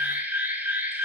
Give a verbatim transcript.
(no speech)